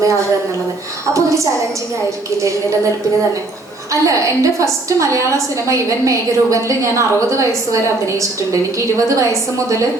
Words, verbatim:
എന്നുള്ളത്. അപ്പോൾ ഒരു ചലഞ്ചിങ് ആയിരിക്കില്ലേ നിലനിൽപ്പിന് തന്നെ? അല്ല, എൻ്റെ ഫസ്റ്റ് മലയാള സിനിമ ഇവൻ മേഘരൂപനിൽ ഞാൻ അറുപത് വയസ്സ് വരെ അഭിനയിച്ചിട്ടുണ്ട്. എനിക്ക് ഇരുപത് വയസ്സ് മുതൽ